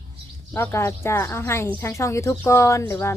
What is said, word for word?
เราก็จะเอาให้ทางช่อง YouTube ก่อนหรือว่า